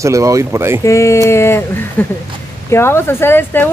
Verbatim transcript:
Se le va a oír por ahí. Que, que vamos a hacer este